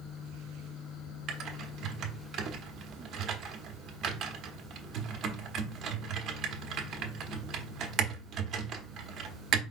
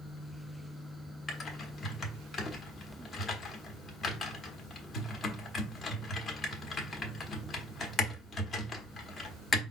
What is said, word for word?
(no speech)